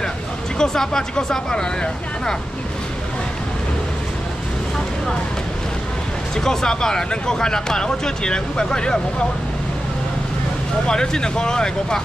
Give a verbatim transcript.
几个沙巴，几个沙巴来了，那。一个三百啦，两个开六百啦，我少一个五百块，你来五百，五百你进两块落来五百。